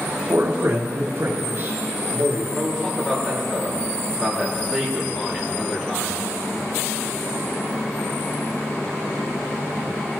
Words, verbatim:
or a friend with friends. Well, we'll talk about that, uh, about that plague of mine another time.